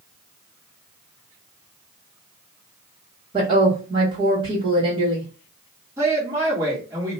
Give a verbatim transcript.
But oh, my poor people in Enderley. Play it my way, and we